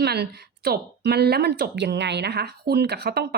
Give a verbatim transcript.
มันจบมันแล้วมันจบยังไงนะคะคุณกับเขาต้อง